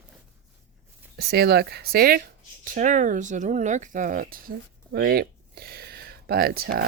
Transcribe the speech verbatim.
See, look, see? Tears, I don't like that. Right? But, uh,